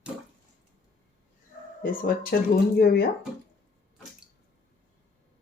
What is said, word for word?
हे स्वच्छ धुवून घेऊया.